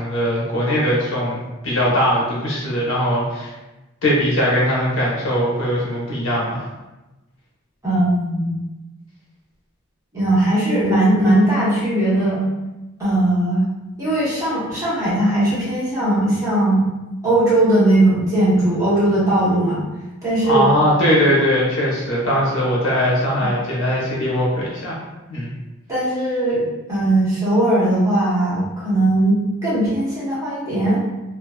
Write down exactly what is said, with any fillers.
的国内的这种比较大的都市，然后对比一下跟他们感受会有什么不一样吗？嗯，还是蛮蛮大区别的。呃，因为上上海它还是偏向像欧洲的那种建筑，欧洲的道路嘛。但是啊，对对对，确实，当时我在上海简单的 city walk 了一下，嗯。但是呃，首尔的话可能更偏现代化一点。